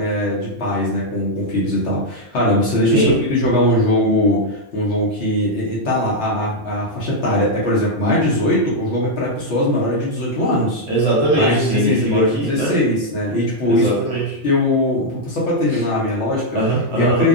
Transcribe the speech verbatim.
é, de pais, né, com, com filhos e tal. Cara, você deixa o seu Sim. filho jogar um jogo, um jogo que e, e tá lá, a, a, a faixa etária, até por exemplo, mais dezoito, o jogo é para pessoas maiores de dezoito anos. Mais Exatamente. de dezesseis, maior de Significa. dezesseis, né? E tipo, isso, Exatamente. eu, só para terminar a minha lógica, Aham, eu aham. acredito